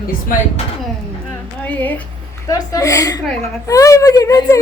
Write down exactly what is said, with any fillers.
Ismail